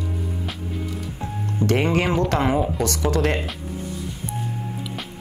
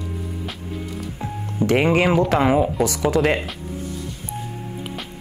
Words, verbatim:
電源ボタンを押すことで